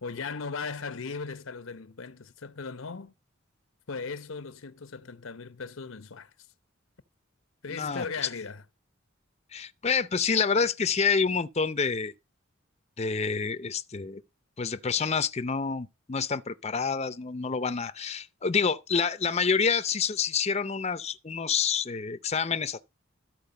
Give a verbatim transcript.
o ya no va a dejar libres a los delincuentes, etcétera. Pero no, fue eso, los ciento setenta mil pesos mensuales. Triste no, realidad. Pues, pues sí, la verdad es que sí hay un montón de, de este, pues de personas que no, no están preparadas, no, no lo van a... Digo, la, la mayoría sí se hicieron unas, unos eh, exámenes a